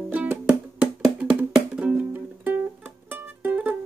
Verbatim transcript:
(no speech)